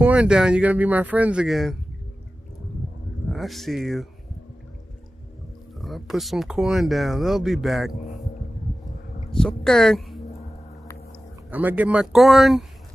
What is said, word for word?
Born down, you're gonna be my friends again. I see you. I'll put some corn down. They'll be back. It's okay. I'm gonna get my corn.